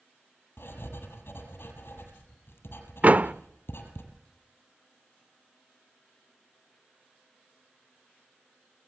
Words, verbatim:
(no speech)